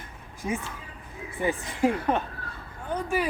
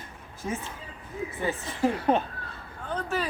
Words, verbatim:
шість, все, сім, один.